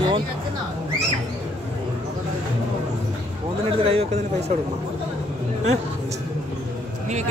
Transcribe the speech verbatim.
ഫോണിനടുത്ത് കൈ വെക്കുന്നതിന് പൈസ കൊടുക്കണം.